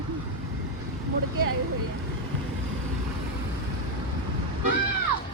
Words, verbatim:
ਮੁੜ ਕੇ ਆਏ ਹੋਏ ਆ।